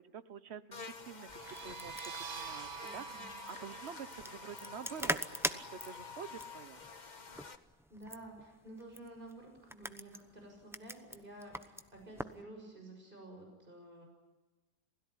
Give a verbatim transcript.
у тебя, получается, негативные какие-то эмоции поднимаются, да? А должно быть как бы вроде наоборот, что это же хобби твое. Да, но должно наоборот как бы меня как-то расслаблять, а я опять берусь за все вот э,